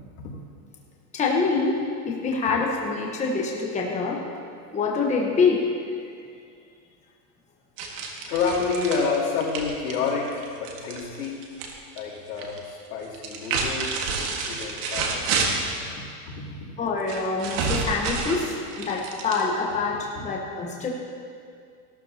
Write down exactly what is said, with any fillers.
Tell me, if we had a signature dish together, what would it be? Probably uh, something chaotic but tasty, like uh, spicy noodles with hidden sauce. Or uh, messy sandwiches that fall apart but uh, stick?